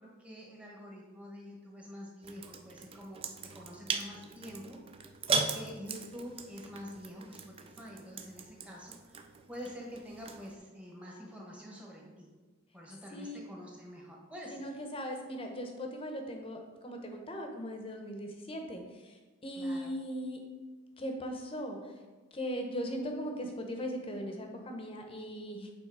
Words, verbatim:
porque el algoritmo de YouTube es más viejo, puede ser como se conoce por más tiempo, porque YouTube es más viejo que Spotify. Entonces, en ese caso, puede ser que tenga pues eh, más información sobre ti. Por eso tal vez te Sí, conoce mejor. Puede sino ser, que, ¿sabes? Mira, yo Spotify lo tengo, como te contaba, como desde dos mil diecisiete. claro. ¿Y qué pasó? Que yo siento como que Spotify se quedó en esa época mía y